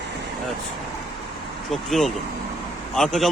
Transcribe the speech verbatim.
Evet. Çok güzel oldu. Arka